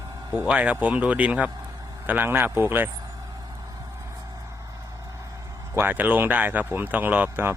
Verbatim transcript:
ปลูกอ้อยครับผมดูดินครับกำลังหน้าปลูกเลยกว่าจะลงได้ครับผมต้องรอ